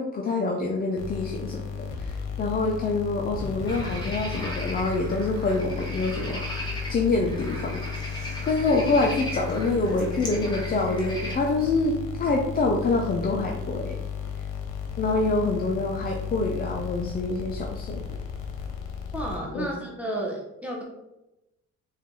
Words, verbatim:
不太了解那边的地形什么的，然后他就说哦什么没有海钓什么的，然后也都是灰蒙蒙，没有什么惊艳的地方。但是我后来去找的那个围剧的那个教练，他就是他还带我看到很多海龟，然后也有很多那种海龟啊，或者是一些小生物。哇，那真的要